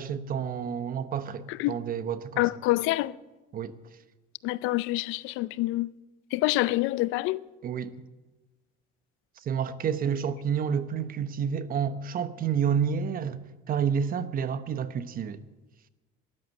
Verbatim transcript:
achètes en, non pas frais, dans des boîtes en conserve. conserve Oui. Attends, je vais chercher champignon. C'est quoi champignon de Paris? Oui. C'est marqué, c'est le champignon le plus cultivé en champignonnière car il est simple et rapide à cultiver.